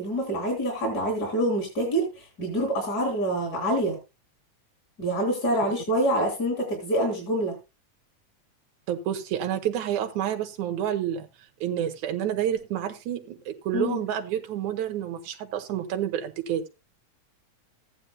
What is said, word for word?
هم في العادي لو حد عايز يروح لهم مش تاجر بيدوله باسعار آه، عاليه، بيعلوا السعر عليه شويه على اساس ان انت تجزئه مش جمله. طب بصي، انا كده هيقف معايا بس موضوع ال... الناس، لان انا دايره معارفي كلهم مم. بقى بيوتهم مودرن ومفيش حد اصلا مهتم بالانتيكات.